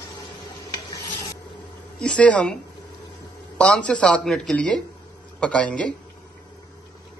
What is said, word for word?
इसे हम पाँच से सात मिनट के लिए पकाएंगे।